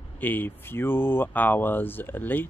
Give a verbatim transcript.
A few hours later.